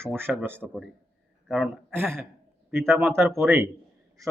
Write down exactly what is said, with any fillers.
সমস্যাগ্রস্ত করি, কারণ পিতামাতার পরেই